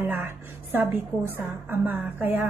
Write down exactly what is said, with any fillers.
Sabi ko sa Ama, kaya